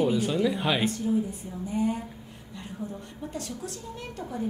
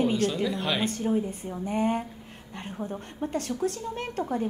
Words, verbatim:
見るっていうのが面白いですよね。なるほど。また食事の面とかで